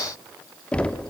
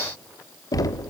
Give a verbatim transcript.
(no speech)